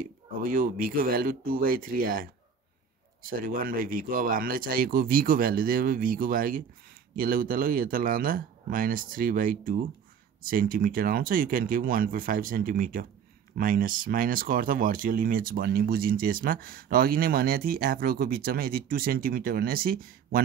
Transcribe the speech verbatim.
अब यो v को भ्यालु टू बाई थ्री आयो सरी वन बाई v को अब हामीलाई चाहिएको v को भ्यालु दियो v को भयो कि यसलाई उता लग्यो यता लाँदा minus three by two centimetre आउँछ you can give one point five centimetre minus माइनसको earth virtual image भन्ने बुझिन्छ यसमा र अघि नै भनेको थिएँ एप्रोको बिचमा यदि टू सेन्टिमिटर भनेपछि